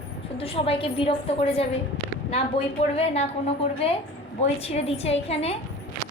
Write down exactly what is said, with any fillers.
শুধু সবাইকে বিরক্ত করে যাবে, না বই পড়বে না কোনো করবে, বই ছিঁড়ে দিচ্ছে এইখানে।